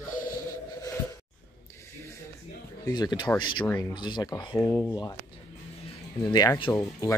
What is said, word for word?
These are guitar strings, just like a whole lot. And then the actual